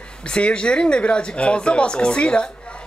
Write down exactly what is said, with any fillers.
Seyircilerin de birazcık fazla evet, evet, baskısıyla orada.